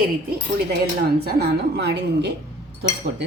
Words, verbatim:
ಈ ರೀತಿ ಉಳಿದ ಎಲ್ಲವನ್ನು ಸಹ ನಾನು ಮಾಡಿ ನಿಮಗೆ ತೋರಿಸ್ಕೊಡ್ತೇನೆ.